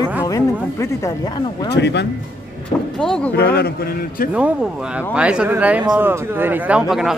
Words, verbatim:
No venden completo italiano, weón. ¿Y choripán? Un poco, weón. ¿Pero hablaron con el chef? No, pues, no, para eso te traemos, te necesitamos para que nos